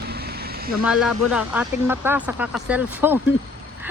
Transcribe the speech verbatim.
Lumalabo na ang ating mata sa kaka-cellphone.